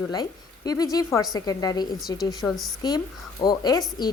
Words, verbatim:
July PPG for secondary institution scheme O SE